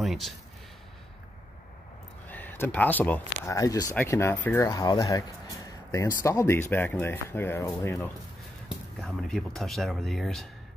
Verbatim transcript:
points. It's impossible. I just, I cannot figure out how the heck they installed these back in the day. Look at that old handle. Look at how many people touched that over the years.